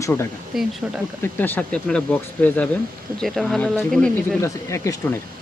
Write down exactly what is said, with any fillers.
তিনশো টাকা তিনশো টাকা প্রত্যেকটার সাথে আপনারা বক্স পেয়ে যাবেন, তো যেটা ভালো লাগে নিয়ে নেবেন। এগুলো আছে এক স্টোনের।